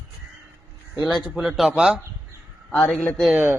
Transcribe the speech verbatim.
এগুলা হচ্ছে ফুলের টপা, আর এগুলাতে